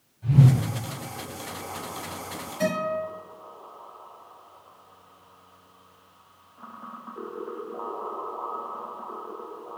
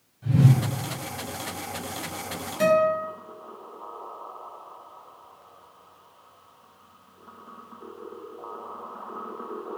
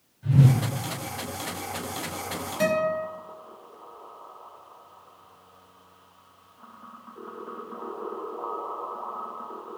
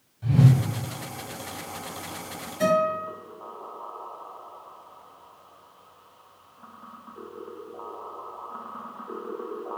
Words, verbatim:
(no speech)